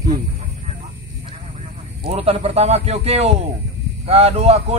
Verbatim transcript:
Urutan pertama Keo Keo, kedua